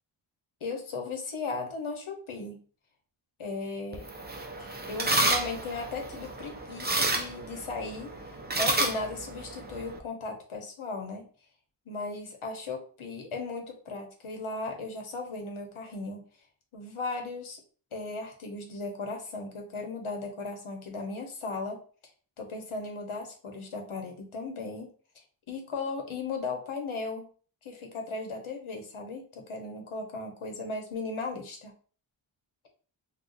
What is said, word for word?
Eu sou viciada na Shopee. É, eu ultimamente tenho até tido preguiça de, de sair. É assim, nada substitui o contato pessoal, né? Mas a Shopee é muito prática e lá eu já salvei no meu carrinho vários é, artigos de decoração, que eu quero mudar a decoração aqui da minha sala. Estou pensando em mudar as cores da parede também e, colo e mudar o painel que fica atrás da T V, sabe? Tô querendo colocar uma coisa mais minimalista.